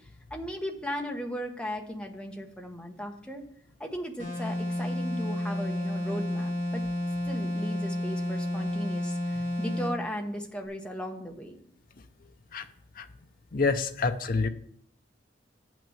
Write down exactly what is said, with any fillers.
And maybe plan a river kayaking adventure for a month after. I think it's it's uh, exciting to have a you know roadmap, but still leaves a space for spontaneous detour and discoveries along the way. Yes, absolutely.